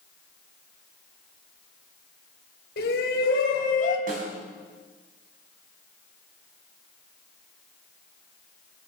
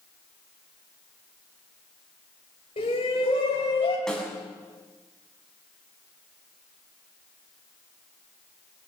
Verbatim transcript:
(no speech)